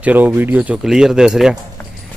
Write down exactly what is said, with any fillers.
चलो वीडियो चो क्लीयर दस रहा